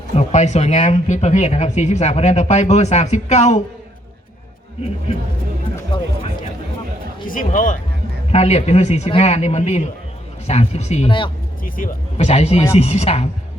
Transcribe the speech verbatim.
ต่อไปสวยงามพิษประเภทนะครับสี่สิบสามคะแนนต่อไปเบอร์สามสิบเก้าถ้าเรียบจะคือสี่สิบห้านี่มันดินสามสิบสี่ภาษาสี่สี่สิบสาม